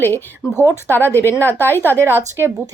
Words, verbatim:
vote তারা দেবেন না, তাই তাদের আজকে বুথে